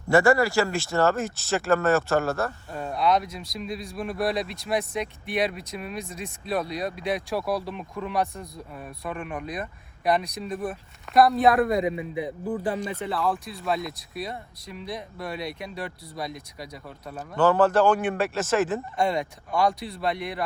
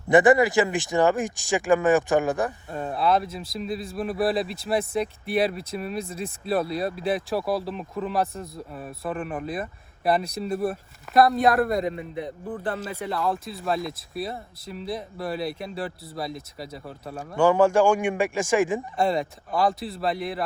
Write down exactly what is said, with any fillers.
Neden erken biçtin abi? Hiç çiçeklenme yok tarlada. Ee, abicim şimdi biz bunu böyle biçmezsek diğer biçimimiz riskli oluyor. Bir de çok oldu mu kuruması e, sorun oluyor. Yani şimdi bu tam yarı veriminde. Buradan mesela altı yüz balya çıkıyor. Şimdi böyleyken dört yüz balya çıkacak ortalama. Normalde on gün bekleseydin. Evet, altı yüz balyayı